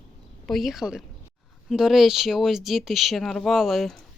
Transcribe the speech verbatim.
Поїхали. До речі, ось діти ще нарвали